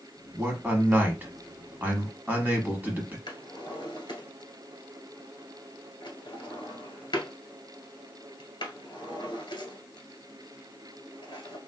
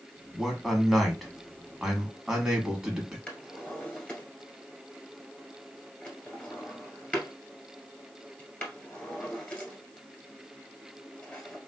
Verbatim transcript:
What a night! I'm unable to depict.